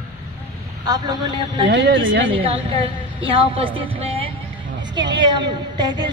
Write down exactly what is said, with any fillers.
आप लोगों ने अपना कीमती समय निकाल कर यहाँ उपस्थित हुए हैं, इसके लिए हम तहे दिल